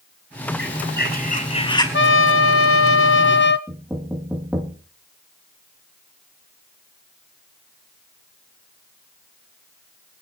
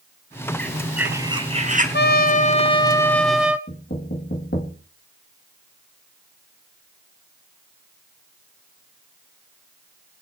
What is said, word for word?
(no speech)